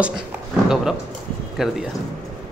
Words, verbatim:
Cover up कर दिया।